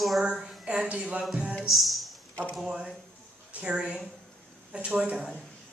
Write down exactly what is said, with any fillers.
For Andy Lopez, a boy carrying a toy gun.